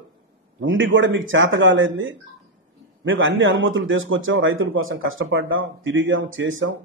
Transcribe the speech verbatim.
ఉండి కూడా మీకు చేత కాలేంది. మీకు అన్ని అనుమతులు తీసుకొచ్చాం, రైతుల కోసం కష్టపడ్డాం, తిరిగాం, చేసాం.